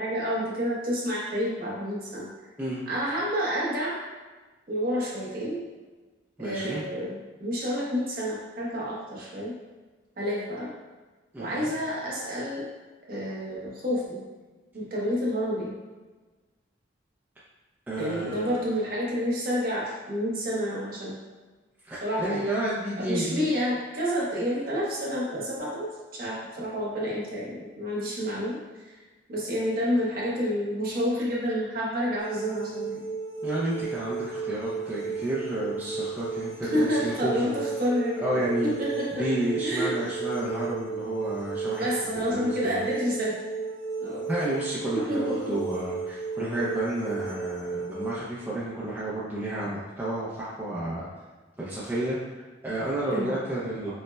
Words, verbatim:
حاجة أو أنت كده بتسمع التاريخ بعد مية سنة. إمم. أنا حابة أرجع لورا شويتين، ماشي. آآ مش هاقول لك مية سنة، هارجع أكتر شوية، آلاف بقى، اهم. وعايزة أسأل آآ خوفو، أنت بنيت الهرم ليه؟ يعني ده آآ برضه من الحاجات اللي نفسي أرجع ف مية سنة عشان بصراحة لأ يعني يا دي دي مش دي ليه يعني كذا ت يعني تلات سنة ت سبعة آلاف مش عارفة بصراحة هو اتبنى إمتى يعني ما عنديش المعلومة، بس يعني ده من الحاجات المشوقة جدًا اللي حابة أرجع بالزمن عشانها يعني. يعني أنتِ كان عندِك اختيارات كتير بس اخترتِ إن أنتِ ترجعي سنين طب أنت خوفو، اختار يعني. آه يعني ليه ليه اشمعنى اشمعنى الهرم اللي هو شبح بس خلاص الحديقة أنا كده الزمنية؟ أديت رسالتي. آه. لأ يعني بُصّي كل حاجة برضه كل حاجة تبان دمها خفيف ولكن كل حاجة برضه ليها محتوى وفحوى فلسفية، آآ أنا لو إمم. رجعت لل